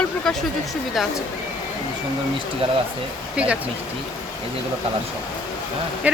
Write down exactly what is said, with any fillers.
প্রকার সুযোগ সুবিধা আছে? সুন্দর মিষ্টি কালার আছে, ঠিক আছে মিষ্টি, এই যেগুলো কালার সব। হ্যাঁ